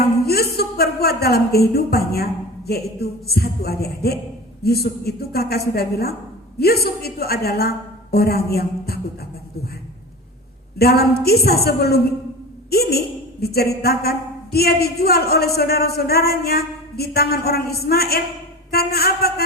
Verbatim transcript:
Yusuf perbuat dalam kehidupannya, yaitu satu, adik-adik, Yusuf itu kakak sudah bilang, Yusuf itu adalah orang yang takut akan Tuhan. Dalam kisah sebelum ini diceritakan dia dijual oleh saudara-saudaranya di tangan orang Ismail. Karena apa?